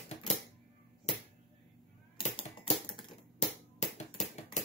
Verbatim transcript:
(no speech)